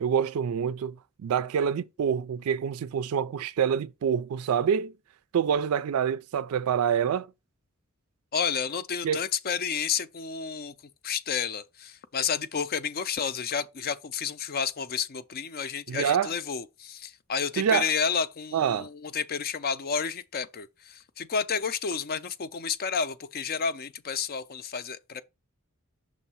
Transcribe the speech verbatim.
Eu gosto muito daquela de porco, que é como se fosse uma costela de porco, sabe? Tu gosta daquilo ali, tu sabe preparar ela? Olha, eu não tenho Que tanta é- experiência com, com costela, mas a de porco é bem gostosa. Já, já co- fiz um churrasco uma vez com meu primo, a gente, a gente Já? levou. Aí eu Tu temperei já? ela com Ah, um tempero chamado Orange Pepper. Ficou até gostoso, mas não ficou como eu esperava, porque geralmente o pessoal quando faz é,